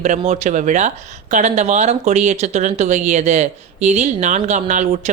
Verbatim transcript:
பிரம்மோற்சவ விழா கடந்த வாரம் கொடியேற்றத்துடன் துவங்கியது. இதில் நான்காம் நாள் உற்சவ